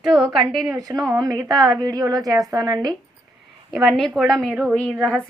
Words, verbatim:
Continuation మిగతా వీడియోలో చేస్తానండి. ఇవన్నీ కూడా మీరు ఈ రహస్య